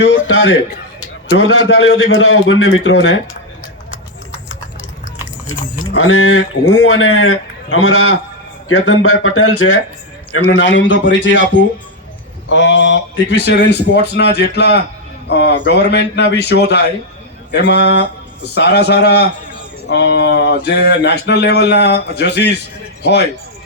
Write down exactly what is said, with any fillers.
તારે જોરદાર તાળીઓથી વધાવો બંને મિત્રોને. અને હું અને અમારા કેતનભાઈ પટેલ છે એમનો નાનો અમથો પરિચય આપું. ઇક્વિસ્ટેરિયન સ્પોર્ટ્સના જેટલા ગવર્મેન્ટના બી શો થાય એમાં સારા સારા જે નેશનલ લેવલના જજીસ હોય